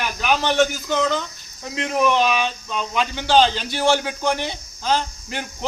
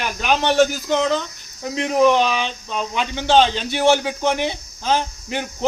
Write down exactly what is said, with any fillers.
గ్రామాల్లో తీసుకోవడం, మీరు వాటి మీద ఎన్జిఓలు పెట్టుకొని మీరు